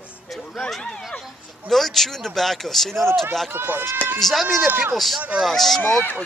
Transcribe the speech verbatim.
Okay, we're ready. No chewing tobacco. Say no to tobacco products. Does that mean that people uh, smoke or